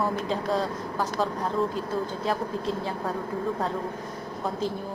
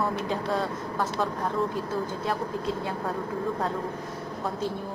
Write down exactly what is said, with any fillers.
mau pindah ke paspor baru gitu, jadi aku bikin yang baru dulu baru continue.